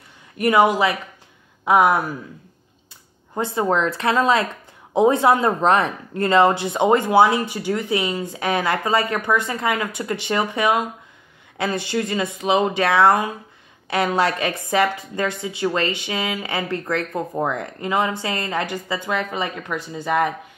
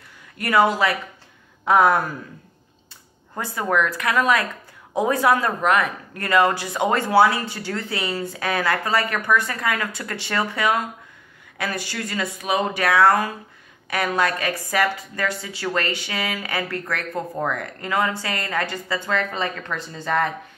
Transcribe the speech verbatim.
You know, like, um, what's the word? It's kind of like always on the run, you know, just always wanting to do things. And I feel like your person kind of took a chill pill and is choosing to slow down and like accept their situation and be grateful for it. You know what I'm saying? I just, that's where I feel like your person is at.